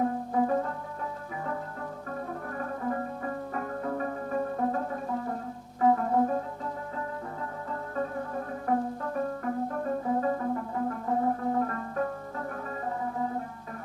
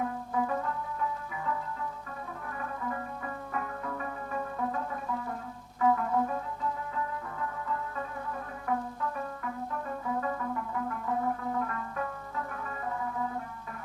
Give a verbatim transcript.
(no speech)